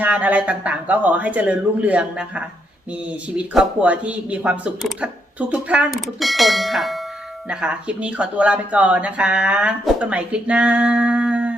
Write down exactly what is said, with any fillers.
งานอะไรต่างๆก็ขอให้เจริญรุ่งเรืองนะคะมีชีวิตครอบครัวที่มีความสุขทุกทุกทุกท่านทุกๆคนค่ะนะคะคลิปนี้ขอตัวลาไปก่อนนะคะพบกันใหม่คลิปหน้า